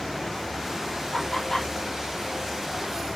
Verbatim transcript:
(no speech)